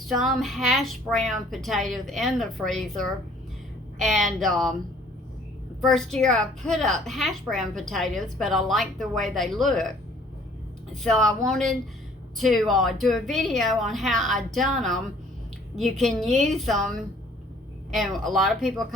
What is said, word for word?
some hash brown potatoes in the freezer. And um, first year I put up hash brown potatoes, but I liked the way they look. So I wanted to uh, do a video on how I done them. You can use them, and a lot of people